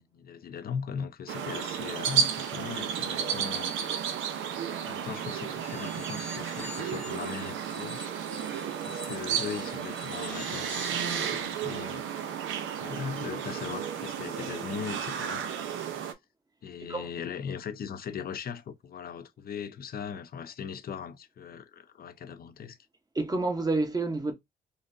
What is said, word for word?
Il est vas-y là-dedans quoi, donc heu, c'était assez, heu, assez charmant et puis en même temps, heu, en même temps je pense c'est quelque chose d'important parce que je pense que quand on ramène les clients, parce qu'eux ils ont des clients internationaux donc en même temps, heu, ils peuvent pas savoir pourquoi est-ce qu'elle était pas venue et cetera. D'accord. Et elle a et en fait, ils ont fait des recherches pour pouvoir la retrouver et tout ça, mais enfin, c'était une histoire un petit peu, heu, racadabrantesque. Et comment vous avez fait au niveau